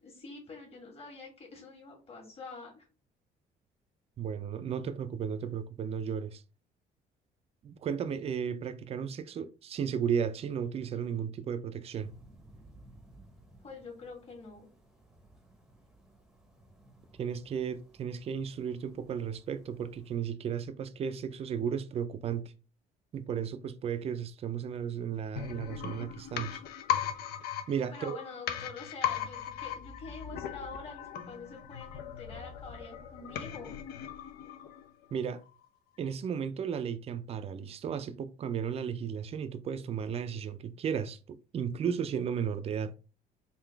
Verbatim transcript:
Sí, pero yo no sabía que eso iba a pasar. Bueno, no, no te preocupes, no te preocupes, no llores. Cuéntame, eh, practicaron sexo sin seguridad, ¿sí? No utilizaron ningún tipo de protección. Pues yo creo que no. Tienes que, tienes que instruirte un poco al respecto, porque que ni siquiera sepas qué es sexo seguro es preocupante. Y por eso, pues puede que estemos en la, en la, en la razón en la que estamos. Mira, Pero te- bueno, doctor, o sea, yo, yo qué, yo qué debo hacer ahora, mis papás no se pueden enterar, acabarían conmigo. mira, en este momento la ley te ampara, ¿listo? Hace poco cambiaron la legislación y tú puedes tomar la decisión que quieras, pu- incluso siendo menor de edad.